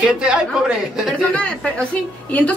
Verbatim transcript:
Gente, ay, pobre. Persona, pero sí. Y entonces